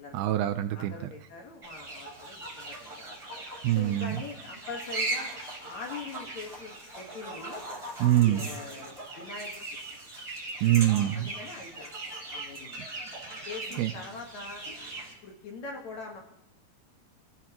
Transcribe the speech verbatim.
పిల్లలు అవురవురంటే అందరూ తింటారు. తింటారు. మా వారు కూడా ఇష్టంగా తింటారు. సో, హ్మ్. ఇవన్నీ కంపల్సరీగా ఆవిరి చేసి పెట్టింది హ్మ్. ఆహ్, వినాయకుడికి. హ్మ్. అందుకని అవి చేస్తాం. ఆ మూడును. చేసిన ఓకే. తర్వాత ఇప్పుడు కిందన కూడాను